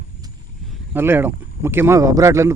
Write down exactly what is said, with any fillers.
நல்ல இடம். முக்கியமாக வப்ராட்லேருந்து